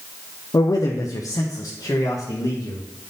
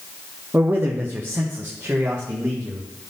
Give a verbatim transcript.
Or whither does your senseless curiosity lead you?